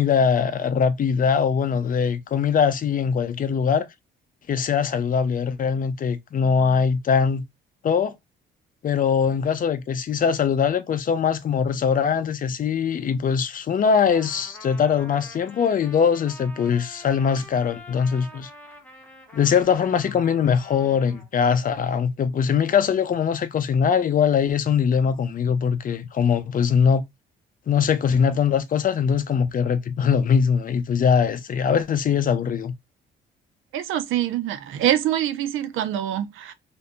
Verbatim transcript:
comida rápida o bueno, de comida así en cualquier lugar que sea saludable. Realmente no hay tanto, pero en caso de que sí sea saludable, pues son más como restaurantes y así, y pues una es, te tarda más tiempo y dos, este, pues sale más caro. Entonces, pues de cierta forma sí conviene mejor en casa, aunque pues en mi caso yo como no sé cocinar, igual ahí es un dilema conmigo porque como pues no no sé cocinar tantas cosas, entonces como que repito lo mismo y pues ya, este, a veces sí es aburrido. Eso sí, es muy difícil cuando